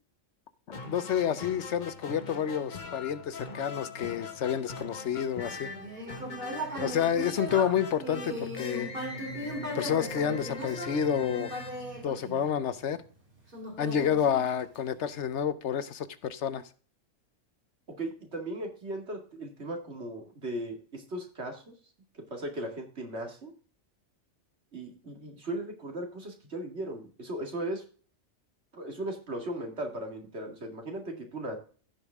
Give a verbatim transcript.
No sé, así se han descubierto varios parientes cercanos que se habían desconocido, así. O sea, es un tema muy importante porque personas que ya han desaparecido o, o se fueron a nacer han llegado a conectarse de nuevo por esas ocho personas. Ok, y también aquí entra el tema como de estos casos que pasa que la gente nace y, y, y suele recordar cosas que ya vivieron. Eso, eso es, es una explosión mental para mí entera. O sea, imagínate que tú na-